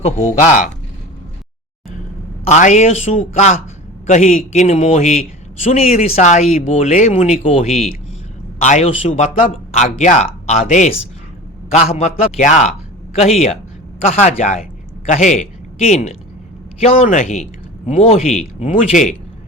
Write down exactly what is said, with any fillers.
होगा। आये सु का कही किन मोही, सुनी रिसाई बोले मुनि को ही। आयुसु मतलब आज्ञा, आदेश। कह मतलब क्या, कहिए, कहा जाए, कहे, किन, क्यों नहीं, मोही, मुझे,